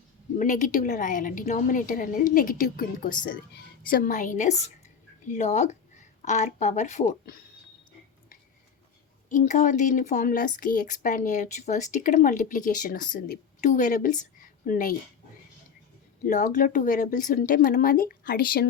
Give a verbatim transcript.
నెగిటివ్లో రాయాలి, డినామినేటర్ అనేది నెగిటివ్ కిందకి వస్తుంది. So minus log are power four. ఇంకా దీన్ని ఫార్ములాస్కి ఎక్స్పాండ్ చేయొచ్చు. ఫస్ట్ ఇక్కడ మల్టిప్లికేషన్ వస్తుంది, టూ వేరియబుల్స్ ఉన్నాయి. లాగ్లో టూ వేరియబుల్స్ ఉంటే మనం అది అడిషన్